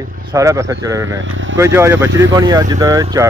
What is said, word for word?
सारा पासा चले रहे हैं। कोई जगह बची नहीं पानी अज तो झाड़